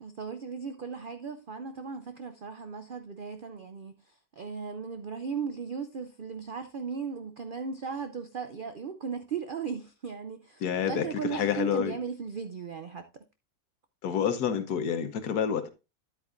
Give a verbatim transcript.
فصوّرت فيديو لكل حاجة، فأنا طبعًا فاكرة بصراحة المشهد بدايةً يعني آآ من إبراهيم ليوسف لمش عارفة مين، وكمان شهد وس يا يو كنا كتير أوي يعني ياه! ده وفاكرة أكيد كل كانت حاجة واحد فيهم حلوة كان أوي. بيعمل إيه في الفيديو يعني حتى. طب هو أصلًا أنتم يعني فاكرة بقى الوقت